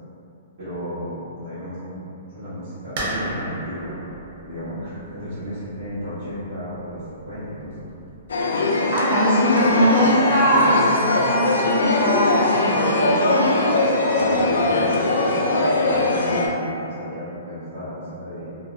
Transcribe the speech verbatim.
Pero además mucho la música de, digamos, canciones en treinta, ochenta o de los cincuenta incluso. Ahí sí me Sí, esa, esa época estaba bastante